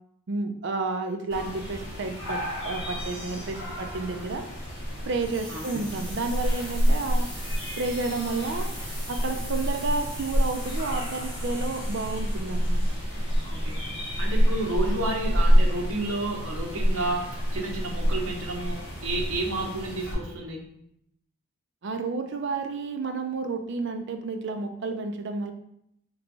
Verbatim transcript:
హ్మ్. ఆహ్, ఇట్లాంటి పెస్టిసైడ్స్ పట్ ఆహ్, పట్టేటివి పెస్ట్ పట్టిన దగ్గర స్ప్రే చేస్తూ ఆహా! ఉంటాం. దానివల్ల ఏంటంటే ఆహ్, స్ప్రే చేయడం వల్ల అక్కడ తొందరగా క్యూర్ అవుతది. ఆర్గానిక్ వేలో బావుంటుందనమాట. ఓకే. అంటే ఇప్పుడు రోజువారీ అంటే రొటీన్‌లో రొటీన్‌గా చిన్న చిన్న మొక్కలు పెంచడము ఏ ఏ మార్పుని తీసుకొస్తుంది? ఆ రోజువారీ మనము రొటీన్ అంటే ఇప్పుడు ఇట్లా మొక్కలు పెంచడం వల్ల